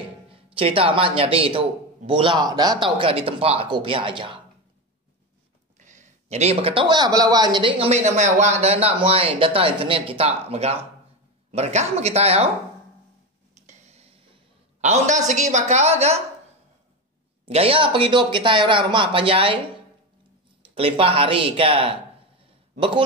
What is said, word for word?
cerita amatnya dia tu bola dah tahu ke di tempat aku pihak aja. Jadi berketawa belawan jadi ngambil nama awak dah nak muai data internet kita megah. Berkah mak kita ya. Aun dah segi bakal ga gaya penghidup kita orang rumah panjai kelimpah hari ke bekul